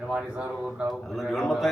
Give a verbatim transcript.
Good